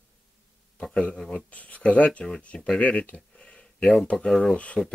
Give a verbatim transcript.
Показ... Вот сказать, вот не поверите, я вам покажу супер.